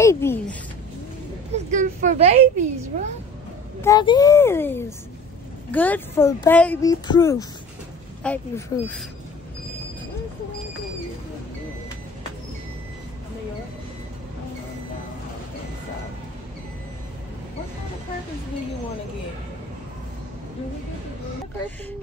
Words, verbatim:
Babies. It's good for babies, bro. That is. Good for baby proof. Baby proof. What kind of crackers do you want to get? Do we get the crackers?